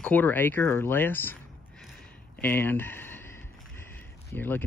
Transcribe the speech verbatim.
quarter acre or less, and you're looking